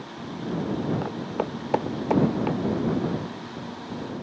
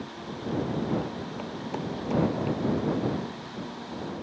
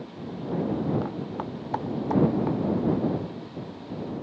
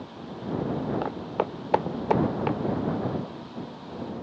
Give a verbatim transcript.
(no speech)